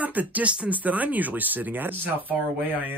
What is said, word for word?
not the distance that I'm usually sitting at. This is how far away I am.